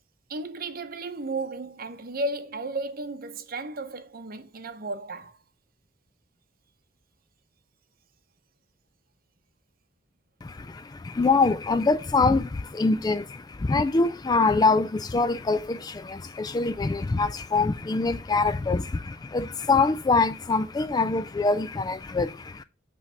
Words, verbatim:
Incredibly moving and really highlighting the strength of a woman in a wartime. Wow, uh, that sounds intense. I do ha- love historical fiction, especially when it has strong female characters. It sounds like something I would really connect with.